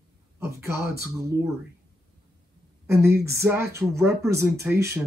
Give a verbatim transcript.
of God's glory and the exact representation